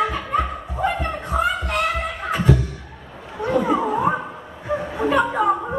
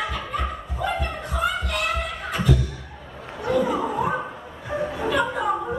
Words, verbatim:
คุณจะเป็นคนแล้วเลยค่ะคุณหมอคุณดอกดอกลู